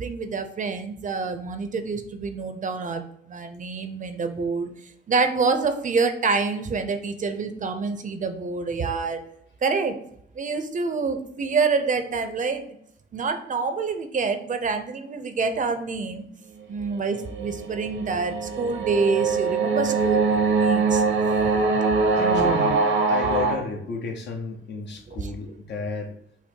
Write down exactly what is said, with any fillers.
with our friends, uh, monitor used to be note down our, our name in the board. That was a fear times when the teacher will come and see the board. Yeah, correct. We used to fear at that time, right? Not normally we get, but randomly we get our name, mm, while whispering that school days. You remember school picnics? And I got a reputation in school that